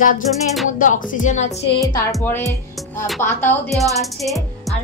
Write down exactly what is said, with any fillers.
যার জন্য এর মধ্যে অক্সিজেন আছে, তারপরে পাতাও দেওয়া আছে। আর